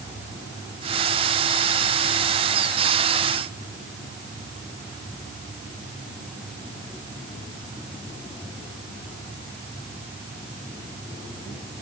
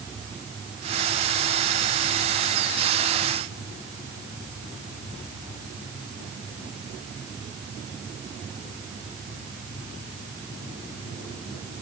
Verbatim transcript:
(no speech)